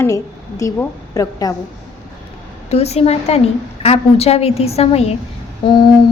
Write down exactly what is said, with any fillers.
અને દીવો પ્રગટાવો. તુલસી માતાની આ પૂજા વિધિ સમયે ઓમ